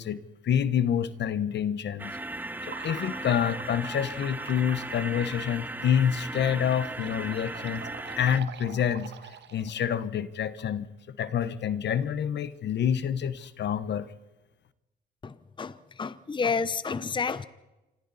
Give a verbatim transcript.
it with emotional intentions. So if we con- consciously choose conversation instead of you know reactions and presence instead of detraction, so technology can genuinely make relationships stronger. Yes, exactly.